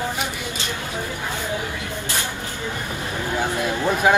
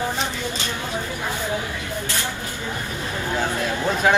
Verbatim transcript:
वो